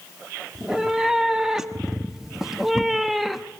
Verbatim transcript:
(no speech)